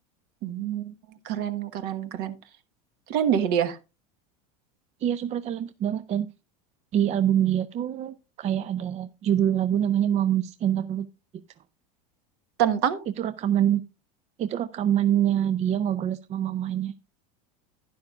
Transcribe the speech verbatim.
Mmm, keren keren keren. Keren deh dia. Iya super talented banget dan di album dia tuh kayak ada judul lagu namanya Moments Interlude gitu. Tentang? Itu rekaman itu rekamannya dia ngobrol sama mamanya.